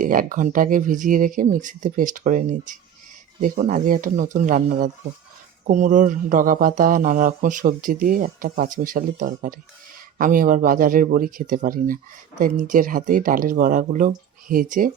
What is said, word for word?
এক ঘন্টা আগে ভিজিয়ে রেখে মিক্সিতে পেস্ট করে নিয়েছি। দেখুন আজকে একটা নতুন রান্না রাখবো, কুমড়োর ডগা পাতা নানা রকম সবজি দিয়ে একটা পাঁচমিশালি তরকারি। আমি আবার বাজারের বড়ি খেতে পারি না, তাই নিজের হাতেই ডালের বড়াগুলো ভেজে